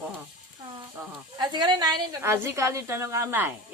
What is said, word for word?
আজিকালি নাই আজিকালি তেনেকুৱা নাই।